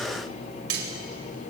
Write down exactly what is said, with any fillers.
(no speech)